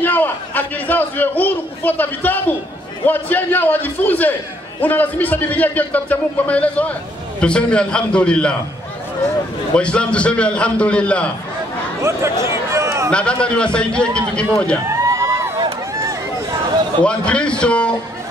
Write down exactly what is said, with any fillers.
Hawa akili zao ziwe huru kufuata vitabu, waacheni hao wajifunze. Unalazimisha Biblia kiwe kitabu cha Mungu kwa maelezo haya? Tuseme alhamdulillah. Waislamu tuseme alhamdulillah. Nataka niwasaidie kitu kimoja. Wakristo